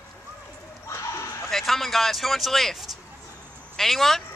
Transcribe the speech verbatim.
Okay, come on guys, who wants a lift? Anyone?